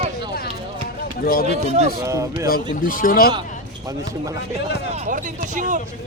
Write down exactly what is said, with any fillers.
Grabe, kondis, grabe, kondisyon na. Panis yung malaki. fourteen to shoot.